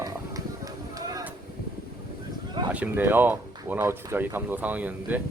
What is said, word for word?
아쉽네요. 원아웃 주자 이 삼루 상황이었는데